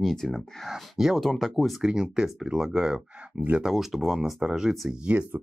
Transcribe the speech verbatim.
Я вот вам такой скрининг-тест предлагаю для того, чтобы вам насторожиться. Есть тут